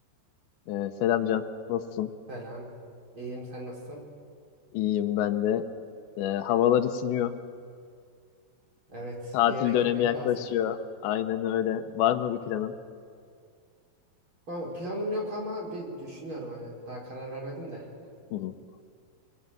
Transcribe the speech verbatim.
Ee, selam Can, nasılsın? Selam. İyiyim. Sen nasılsın? İyiyim ben de. Ee, havalar ısınıyor. Evet. Bir yere Tatil dönemi gitmek lazım. yaklaşıyor. Aynen öyle. Var mı bir planın? Valla planım yok ama bir düşünüyorum hani. Daha karar vermedim de. Hı hı.